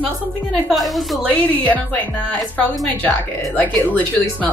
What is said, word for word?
smelled something and I thought it was the lady and I was like, nah, it's probably my jacket. Like it literally smelled